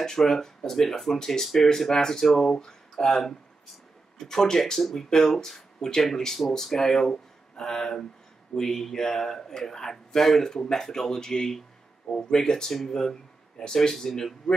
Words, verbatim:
et cetera. There's a bit of a frontier spirit about it all. Um, the projects that we built were generally small scale. Um, we uh, you know, had very little methodology or rigour to them. You know, so this was in the